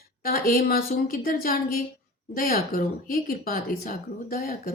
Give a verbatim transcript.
ਤਾਂ ਇਹ ਮਾਸੂਮ ਕਿੱਧਰ ਜਾਣਗੇ? ਦਇਆ ਕਰੋ, हे ਕਿਰਪਾ ਦੇ ਸਾਗਰੋ, ਦਇਆ ਕਰੋ।